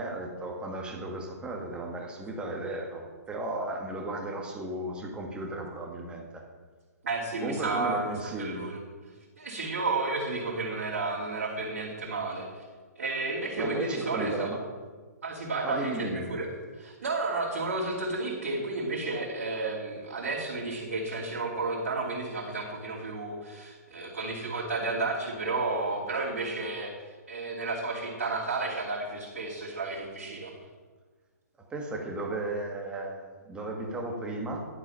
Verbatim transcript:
ho detto, quando è uscito questo film, ho detto, devo andare subito a vederlo, però me lo guarderò su, sul computer probabilmente. Eh sì, mi sa per lui. Invece io, io ti dico che non era, non era per niente male. E invece quindi di solito... Ah sì, vai, vai, chiedimi pure. No, no, no, ti volevo soltanto dire che quindi invece ehm, adesso mi dici che c'è il cinema un po' lontano, quindi ti capita un pochino più eh, con difficoltà di andarci, però, però invece eh, nella tua città natale ci andavi più spesso, ce l'avevi più vicino. Pensa che dove, dove abitavo prima